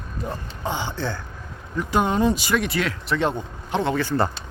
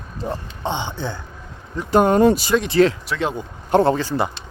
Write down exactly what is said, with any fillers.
자, 아, 예. 일단은 시래기 뒤에 저기하고 하러 가보겠습니다.